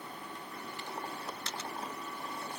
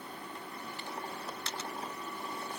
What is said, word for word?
(no speech)